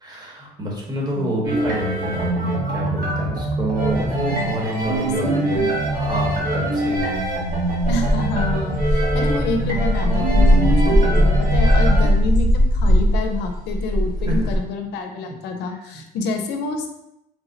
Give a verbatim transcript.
बचपन में तो वो भी खाया करते थे हम, क्या बोलते हैं उसको, वो ऑरेंज वाली जो पेप्सी। आती है। हाँ, पेप्सी, हाँ। हाँ, अरे वो एक रुपए में आता था जब हम छोटे थे, पता है? और गर्मी में एकदम खाली पैर भागते थे रोड पे, एकदम गरम-गरम पैर में लगता था। जैसे वो स